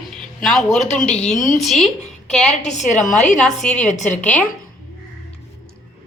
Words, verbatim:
நான் ஒரு துண்டு இஞ்சி கேரட்டு சீர மாதிரி நான் சீவி வச்சுருக்கேன்.